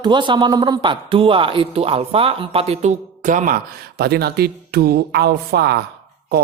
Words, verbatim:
dua sama nomor empat. dua itu alfa, empat itu gamma. Berarti nanti du alfa